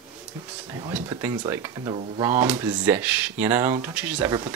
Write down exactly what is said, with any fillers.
Oops, I always put things like in the wrong position, you know? Don't you just ever put